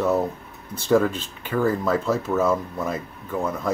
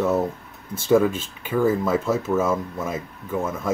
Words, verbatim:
So instead of just carrying my pipe around when I go on a hike,